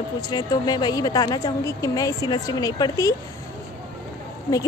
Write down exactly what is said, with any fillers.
पूछ रहे हैं, तो मैं वही बताना चाहूँगी कि मैं इस यूनिवर्सिटी में नहीं पढ़ती, मैं